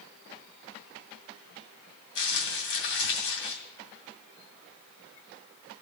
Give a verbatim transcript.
(no speech)